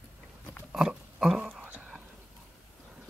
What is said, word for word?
あらあら